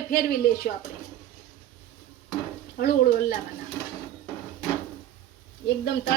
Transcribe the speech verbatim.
ફેરવી લેશું આપણે હળવું હળવું હલાવવાના એકદમ